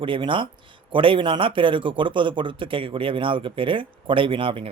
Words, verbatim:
கேட்கக்கூடிய வினா கொடை வினானா பிறருக்கு கொடுப்பது பொறுத்து கேட்கக்கூடிய வினாவுக்கு பேர் கொடை வினா அப்படிங்கிறது.